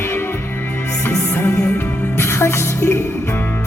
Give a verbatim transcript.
세상에 다시